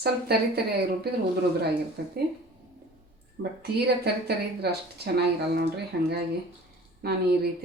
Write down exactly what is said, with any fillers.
ಸ್ವಲ್ಪ ತರಿ ತರಿಯಾಗಿ ರುಬ್ಬಿದ್ರೆ ಉದುರು ಉದುರಾಗಿರ್ತೈತಿ. ಬಟ್ ತೀರ ತರಿ ತರಿ ಇದ್ರೆ ಅಷ್ಟು ಚೆನ್ನಾಗಿರಲ್ಲ ನೋಡ್ರಿ. ಹಾಗಾಗಿ ನಾನು ಈ ರೀತಿ